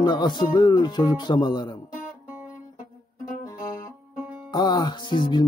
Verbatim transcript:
Asılır çocuk samalarım. Ah siz bilmezsiniz.